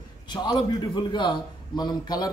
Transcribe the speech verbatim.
చాలా బ్యూటిఫుల్గా మనం కలర్